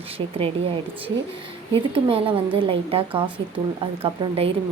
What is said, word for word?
ஷேக் ready ஆகிடுச்சு. இதுக்கு மேலே வந்து லைட்டாக காஃபி தூள், அதுக்கப்புறம் டைரி